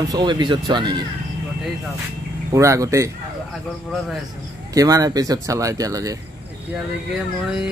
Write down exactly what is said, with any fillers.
সব এপিসোড চোৱা নেকি গোটেই চাও পুৰা গোটেই আগৰ পৰা চাই আছো কিমান এপিসোড চালা এতিয়া লগে এতিয়া লগে মই